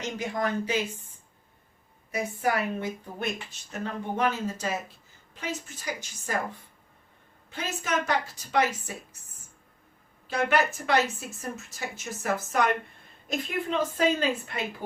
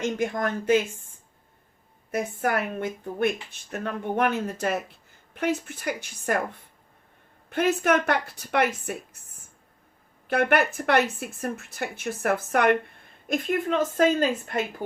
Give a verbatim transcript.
in behind this, they're saying with the Witch, the number one in the deck, please protect yourself. Please go back to basics. Go back to basics and protect yourself. So if you've not seen these people,